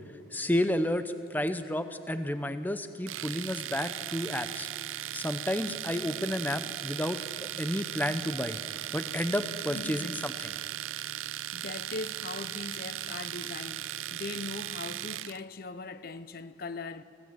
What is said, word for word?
Sale alerts, price drops, and reminders keep pulling us back to apps. Sometimes I open an app without any plan to buy, but end up purchasing something. That is how these apps are designed. They know how to catch your attention, color,